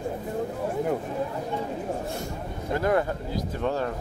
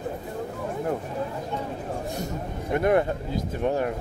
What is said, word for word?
No. We never used to bother.